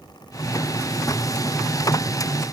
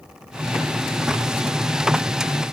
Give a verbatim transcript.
(no speech)